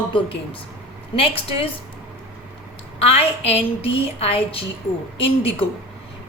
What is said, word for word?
outdoor games. Next is I N D I G O, indigo.